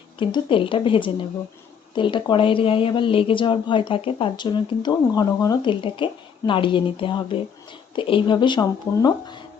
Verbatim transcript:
কিন্তু তেলটা ভেজে নেব। তেলটা কড়াইয়ের গায়ে আবার লেগে যাওয়ার ভয় থাকে, তার জন্য কিন্তু ঘন ঘন তেলটাকে নাড়িয়ে নিতে হবে। তো এইভাবে সম্পূর্ণ